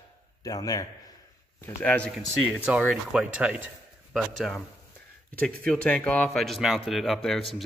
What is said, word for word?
down there. Because as you can see, it's already quite tight. But um, you take the fuel tank off. I just mounted it up there with some